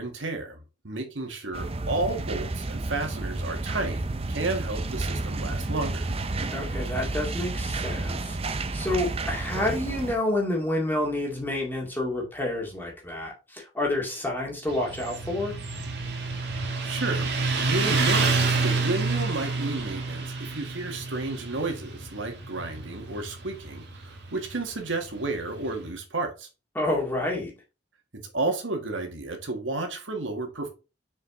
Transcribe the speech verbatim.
and tear, making sure all bolts and fasteners are tight can help the system last longer. Okay, that does make sense. So, how do you know when the windmill needs maintenance or repairs like that? Are there signs to watch out for? Sure, you'll notice the windmill might need maintenance if you hear strange noises like grinding or squeaking, which can suggest wear or loose parts. Oh, right. It's also a good idea to watch for lower per-